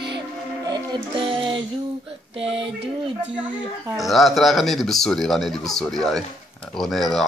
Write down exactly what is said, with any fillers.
بادو بادو دي لا ترى غني لي بالسوري غني لي بالسوري هاي اغنيه